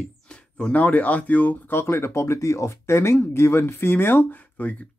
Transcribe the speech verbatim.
So now they ask you calculate the probability of tanning given female. So you